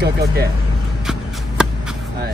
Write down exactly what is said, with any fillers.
オッケーオッケー。